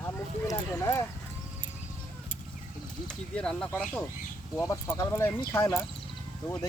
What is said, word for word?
মুখ দিবি না এখন, হ্যাঁ ঘি দিয়ে রান্না করা তো, ও আবার সকালবেলা এমনি খায় না, তো